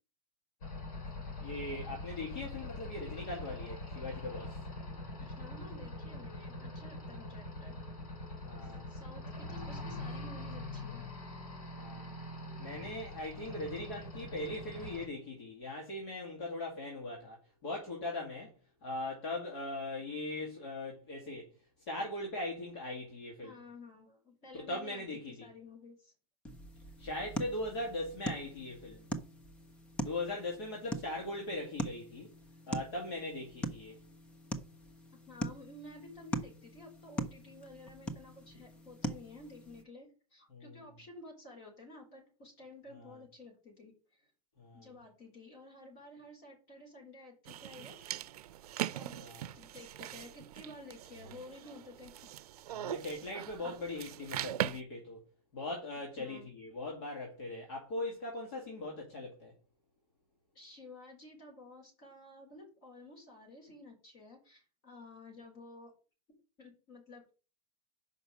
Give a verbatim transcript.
ये आपने देखी है फिल्म? मतलब ये रजनीकांत वाली है, शिवाजी द बॉस। हाँ देखी है मैंने, अच्छा लगता है मुझे एक्टर। साउथ की तो उसकी सारी मूवीज अच्छी हैं। मैंने आई थिंक रजनीकांत की पहली फिल्म ये देखी थी, यहाँ से मैं उनका थोड़ा फैन हुआ था। बहुत छोटा था मैं आ, तब आ, ये आ, ऐसे स्टार गोल्ड पे आई थिंक आई थी ये फिल्म। हाँ, हाँ, तो तब मैंने देखी थी, शायद से दो हज़ार दस में आई थी ये फिल्म। दो हज़ार दस में मतलब स्टार गोल्ड पे रखी गई थी, आ, तब मैंने देखी थी ये। हाँ मैं भी तब देखती थी, अब तो ओटीटी वगैरह में इतना कुछ है, होता नहीं है देखने के लिए, क्योंकि ऑप्शन बहुत सारे होते हैं ना। पर उस टाइम पे बहुत अच्छी लगती थी जब आती थी, और हर बार हर सैटरडे संडे आती थी ये देखते थे, कितनी बार देखी है, बोर नहीं होते थे। सैटेलाइट पे बहुत बड़ी हिट थी, टीवी पे तो बहुत चली थी ये, बहुत बार रखते थे। आपको इसका कौन सा सीन बहुत अच्छा लगता है? शिवाजी द बॉस का मतलब ऑलमोस्ट सारे सीन अच्छे हैं। जब वो मतलब